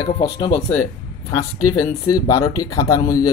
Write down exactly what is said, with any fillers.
দেখো প্রশ্ন বলছে পাঁচটি পেন্সিল বারোটি খাতার মূল্য